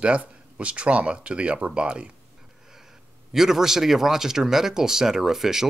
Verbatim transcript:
Death was trauma to the upper body. University of Rochester Medical Center officials